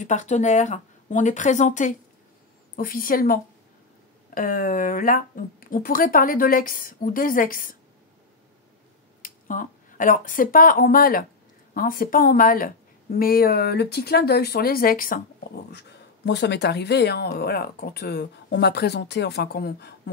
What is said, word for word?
du partenaire, où on est présenté officiellement. Euh, là, on, on pourrait parler de l'ex ou des ex. Hein? Alors, c'est pas en mal, hein, c'est pas en mal, mais euh, le petit clin d'œil sur les ex, hein, moi ça m'est arrivé, hein, voilà, quand euh, on m'a présenté, enfin quand mon, mon